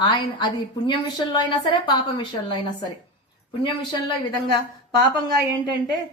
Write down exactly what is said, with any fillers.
ఆయన అది పుణ్యం విషయంలో అయినా సరే పాపం విషయంలో అయినా సరే. పుణ్యం విషయంలో ఈ విధంగా, పాపంగా ఏంటంటే